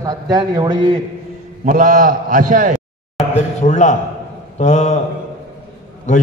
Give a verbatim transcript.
साध्यान एवढी मला आशा आहे. जरी सोडला तर